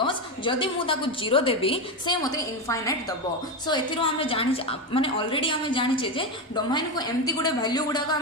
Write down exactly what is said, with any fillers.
जदि मुझे जीरो देवी से मत इनफाइनाइट दब। सो एथि आम जानी माने ऑलरेडी आम जाचे डोमाइन को एमती गोटे वैल्यू गुड़ाक